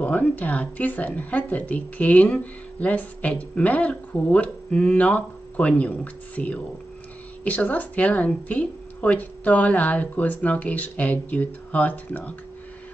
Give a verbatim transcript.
napon, tehát tizenhetedikén lesz egy Merkur napkonjunkció. És az azt jelenti, hogy találkoznak és együtt hatnak.